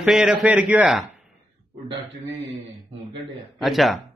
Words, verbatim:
फिर फिर क्यों है? डॉक्टर ने खून कढ़िया। अच्छा